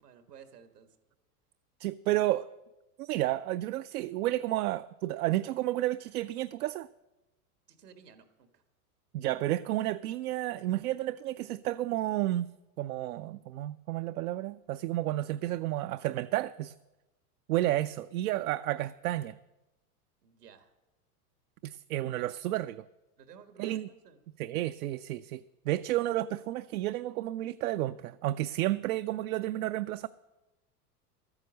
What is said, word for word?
Bueno, puede ser entonces. Sí, pero mira, yo creo que sí, huele como a... puta, ¿han hecho como alguna vez chicha de piña en tu casa? Chicha de piña, no, nunca. Ya, pero es como una piña, imagínate una piña que se está como, como, como, ¿cómo es la palabra? Así como cuando se empieza como a fermentar, eso. Huele a eso, y a, a- a castaña. Ya. Es, es un olor súper rico. Lo tengo que El probar in- entonces. Sí, sí, sí, sí. De hecho, es uno de los perfumes que yo tengo como en mi lista de compras, aunque siempre como que lo termino reemplazando.